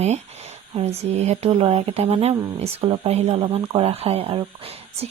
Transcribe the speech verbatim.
আৰু যিহেতু ল'ৰাকেইটা মানে স্কুলৰ পৰা আহিলে অলপমান কৰা খায় আৰু